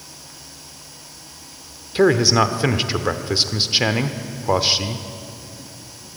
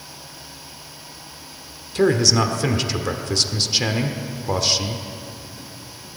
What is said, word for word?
Carrie has not finished her breakfast, Miss Channing, quoth she.